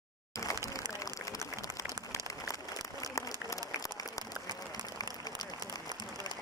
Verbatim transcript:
(no speech)